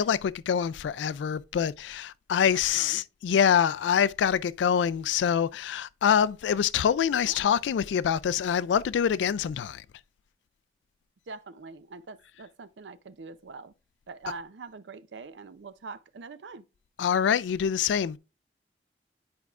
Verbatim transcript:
like we could go on forever, but I, yeah, I've got to get going. So um, it was totally nice talking with you about this, and I'd love to do it again sometime. Definitely. That's, that's something I could do as well. But uh, have a great day, and we'll talk another time. All right. You do the same.